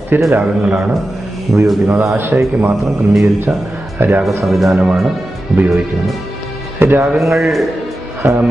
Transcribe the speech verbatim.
സ്ഥിരരാഗങ്ങളാണ് ഉപയോഗിക്കുന്നത്. ആശയ്ക്ക് മാത്രം ക്രമീകരിച്ച രാഗ സംവിധാനമാണ് ഉപയോഗിക്കുന്നത്. രാഗങ്ങൾ